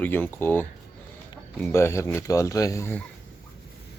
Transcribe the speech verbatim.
मुर्गियों को बाहर निकाल रहे हैं।